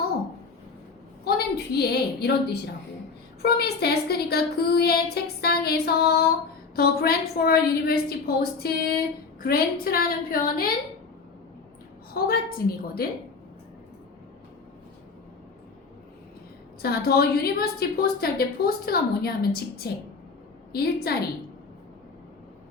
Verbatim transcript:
어, 꺼낸 뒤에 이런 뜻이라고. From his desk니까 그의 책상에서 The Brantford University Post grant라는 표현은 허가증이거든. 자, The University Post 할 때 post가 뭐냐 하면 직책, 일자리.